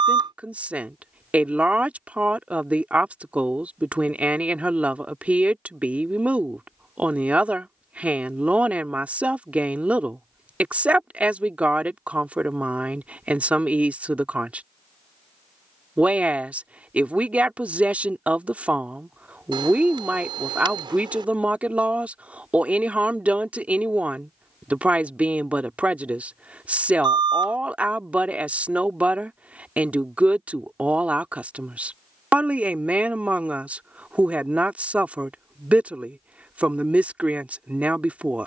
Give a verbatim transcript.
consent. A large part of the obstacles between Annie and her lover appeared to be removed. On the other hand, Lorna and myself gained little, except as regarded comfort of mind and some ease to the conscience. Whereas, if we got possession of the farm, we might, without breach of the market laws or any harm done to anyone, the price being but a prejudice, sell all our butter as snow butter and do good to all our customers. Hardly a man among us who had not suffered bitterly from the miscreants now before